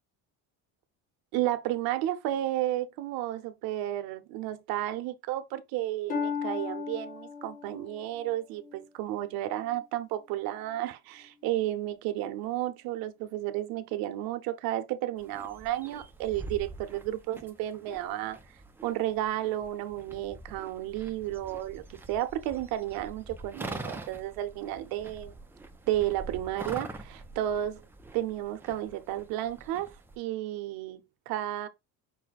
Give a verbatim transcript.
La primaria fue como súper nostálgico porque me caían bien mis compañeros y pues como yo era tan popular, eh, me querían mucho, los profesores me querían mucho. Cada vez que terminaba un año, el director del grupo siempre me daba un regalo, una muñeca, un libro, lo que sea, porque se encariñaban mucho conmigo. Entonces al final de, de la primaria, todos teníamos camisetas blancas y cada